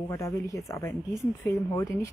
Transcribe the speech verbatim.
Da will ich jetzt aber in diesem Film heute nicht